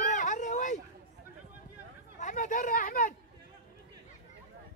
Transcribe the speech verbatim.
الراوي احمد الرا احمد